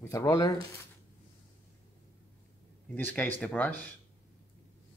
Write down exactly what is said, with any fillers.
with a roller, in this case the brush,